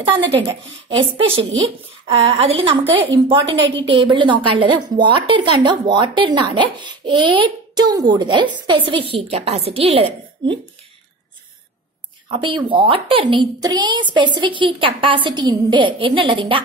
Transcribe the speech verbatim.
തന്നിട്ടുണ്ട്. എസ്പെഷ്യലി അതിൽ നമുക്ക് ഇമ്പോർട്ടന്റ് ആയിട്ട് ഈ ടേബിളിൽ നോക്കാനുള്ളത് വാട്ടർ കണ്ടോ, വാട്ടറിനാണ് ഏറ്റവും കൂടുതൽ സ്പെസിഫിക് ഹീറ്റ് കപ്പാസിറ്റി ഉള്ളത്. അപ്പൊ ഈ വാട്ടറിന് ഇത്രയും സ്പെസിഫിക് ഹീറ്റ് കപ്പാസിറ്റി ഉണ്ട് എന്നുള്ളതിന്റെ